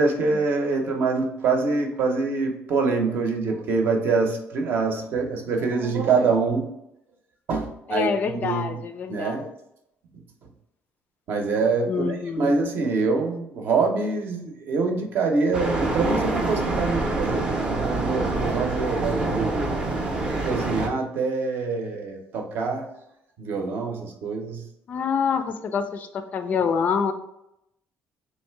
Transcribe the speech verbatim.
acho que entra mais quase, quase polêmico hoje em dia, porque vai ter as, as, as preferências de cada um. Aí, é verdade, é verdade. Né? Mas é por aí. Mas assim, eu, hobbies, eu indicaria. Cozinhar até tocar violão, essas coisas. Ah, você gosta de tocar violão?